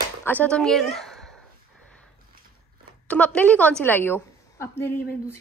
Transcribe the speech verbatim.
अच्छा तुम ये तुम अपने लिए कौन सी लाई हो? अपने लिए मैं दूसरी